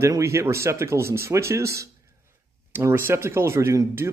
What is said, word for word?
Then we hit receptacles and switches. On receptacles, we're doing duplicate